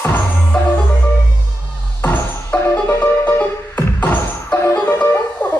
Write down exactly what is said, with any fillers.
(no speech)